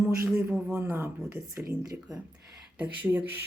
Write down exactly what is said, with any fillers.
Можливо, вона буде циліндрикою. Так що, якщо